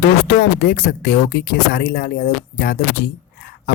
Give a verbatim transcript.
दोस्तों आप देख सकते हो कि खेसारी लाल यादव यादव जी